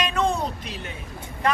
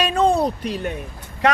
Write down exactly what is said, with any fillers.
È inutile.